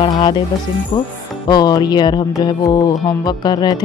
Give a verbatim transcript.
पढ़ा दे बस इनको। और ये हम जो है वो होमवर्क कर रहे थे।